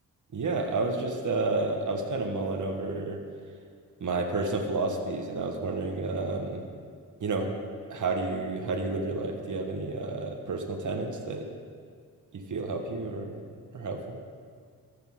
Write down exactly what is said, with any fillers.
Yeah, I was just uh, I was kind of mulling over my personal philosophies, and I was wondering, um, you know, how do you how do you live your life? Do you have any uh, personal tenets that you feel help you or are helpful?